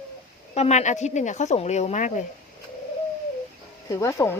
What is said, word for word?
ประมาณอาทิตย์หนึ่งอะเขาส่งเร็วมากเลยถือว่าส่ง